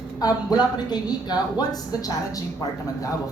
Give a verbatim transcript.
Um, wala pa rin kay Nika, what's the challenging part naman daw of